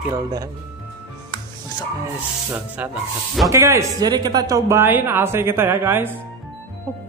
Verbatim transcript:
Tilda. Bangsat, bangsat. Oke guys, jadi kita cobain A C kita ya guys.